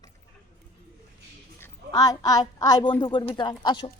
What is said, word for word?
আয় আয় আয় বন্ধু করবি তো, আসো।